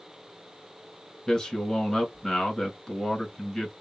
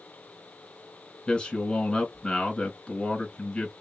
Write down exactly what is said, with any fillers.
Guess you'll own up now that the water can get